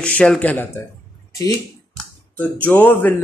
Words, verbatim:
Shell कहलाता है। ठीक, तो जो